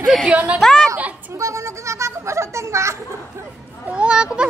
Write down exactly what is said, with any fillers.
Pak, sumpah ngono ki aku mbok syuting, Pak. Oh, aku pas